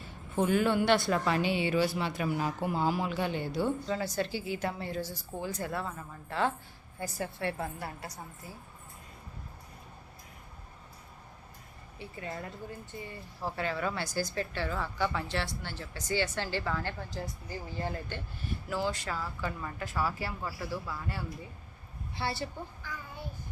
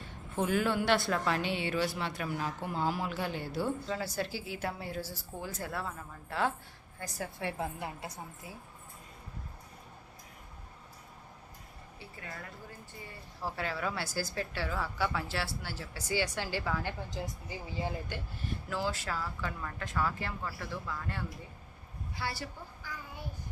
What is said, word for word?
Full ఉంది అసలు పని ఈరోజు మాత్రం నాకు మామూలుగా లేదు. వచ్చేసరికి గీతమ్మ ఈరోజు స్కూల్స్ ఎలా అనమంట, ఎస్ఎఫ్ఐ బంద్ అంట సంథింగ్. ఈ క్రీడల గురించి ఒకరెవరో మెసేజ్ పెట్టారు, అక్క పనిచేస్తుందని చెప్పేసి. ఎస్ అండి, బాగానే పనిచేస్తుంది. ఉయ్యాలైతే నో షాక్ అనమాట, షాక్ ఏం కొట్టదు, బాగానే ఉంది. హాయ్ చెప్పు.